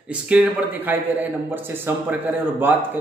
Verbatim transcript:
Screen पर दिखाई दे रहे नंबर से संपर्क करें और बात करें।